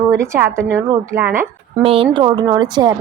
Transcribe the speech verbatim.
ഒരു ചാത്തന്നൂർ റൂട്ടിലാണ്. മെയിൻ റോഡിനോട് ചേർന്ന്